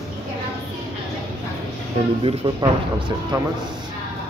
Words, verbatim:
in the beautiful parish of Saint Thomas